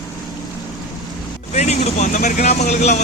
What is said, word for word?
Training கொடுப்போம். அந்த மாதிரி கிராமங்களுக்குலாம்